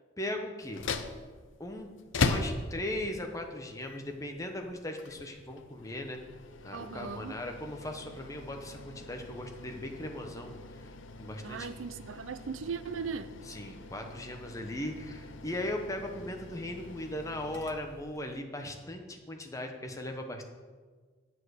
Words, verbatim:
pego o quê? Um, umas três a quatro gemas, dependendo da quantidade de pessoas que vão comer, né? Ah, uhum. O carbonara. Como eu faço só pra mim, eu boto essa quantidade que eu gosto dele bem cremosão. Bastante. Ah, entendi. Você bota bastante gema, né? Sim, quatro gemas ali. E aí eu pego a pimenta do reino moída na hora, moa ali bastante quantidade, porque essa leva bastante.